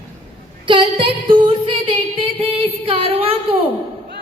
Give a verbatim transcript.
कल तक दूर से देखते थे इस कारवां को,